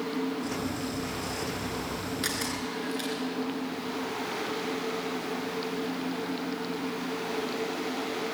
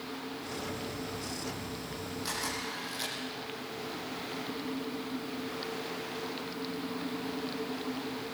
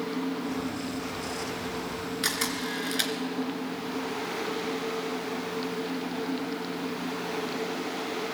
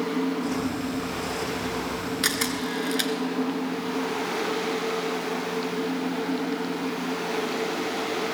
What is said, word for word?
(no speech)